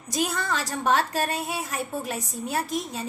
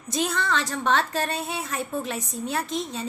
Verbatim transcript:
जी हाँ, आज हम बात कर रहे हैं हाइपोग्लाइसीमिया की, यानी